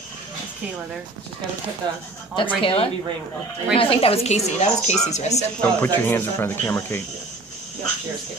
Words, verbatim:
That's Kayla there. She's going to put the That's Kayla? Baby ring. No, I think that was Casey. That was Casey's wrist. Don't put your hands in front of the camera, Kate. Yep, cheers, Kate.